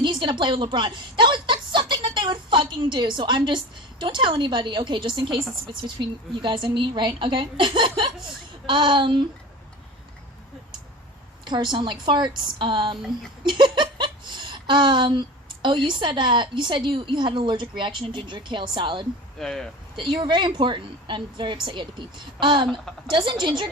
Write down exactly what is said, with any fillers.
he's gonna play with LeBron. That was that's something that they would fucking do. So I'm just don't tell anybody, okay? Just in case it's, it's between you guys and me, right? Okay. um, cars sound like farts. Um, um, oh, you said uh, you said you you had an allergic reaction to ginger kale salad. Yeah, yeah. You were very important. I'm very upset you had to pee. Um, doesn't ginger